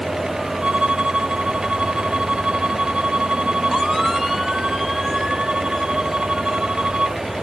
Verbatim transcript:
(no speech)